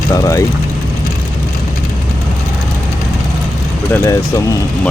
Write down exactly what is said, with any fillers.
എത്താറായി. ഇവിടെ ലേശം